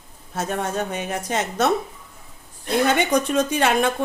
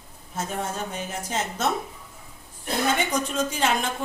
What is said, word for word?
ভাজা ভাজা হয়ে গেছে একদম। এইভাবে কচুলতি রান্না